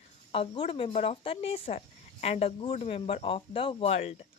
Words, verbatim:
a good member of the nation, and a good member of the world.